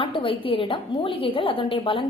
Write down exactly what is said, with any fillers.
நாட்டு வைத்தியரிடம் மூலிகைகள் அதனுடைய பலன்கள்